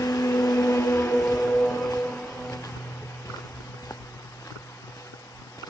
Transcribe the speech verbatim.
(no speech)